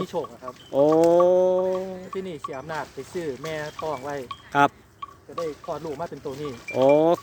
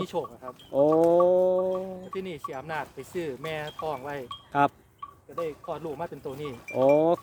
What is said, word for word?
มีโชคครับโอ้ที่นี่เสียอำนาจไปซื้อแม่ท้องไว้ครับจะได้คลอดลูกมาเป็นตัวนี้โอ้